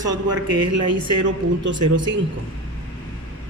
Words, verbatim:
software que es la I cero punto cero cinco.